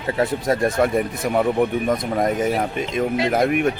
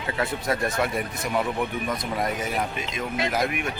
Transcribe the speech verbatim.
कशिप प्रसाद जायसवाल जयंती समारोह बहुत धूमधाम से मनाया गया यहाँ पे एवं मेधावी